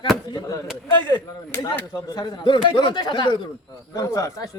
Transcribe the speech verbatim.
এই যে এই যে ধরুন ধরুন ধরুন